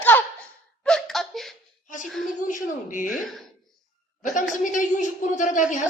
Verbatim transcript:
በቃ ሀሴት ምን ይሆንሽ ነው እንዴ? በጣም ስሜታዊ ይሆንሽ እኮ ነው። ተረጋጊ።